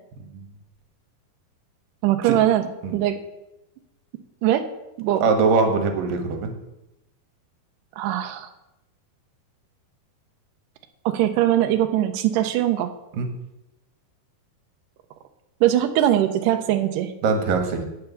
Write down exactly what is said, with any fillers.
잠깐 주, 그러면은 음. 근데 왜? 아, 뭐 너가 한번 해볼래, 그러면? 아, 오케이. 그러면은 이거 그냥 진짜 쉬운 거. 응? 너 지금 학교 다니고 있지? 대학생이지? 난 대학생.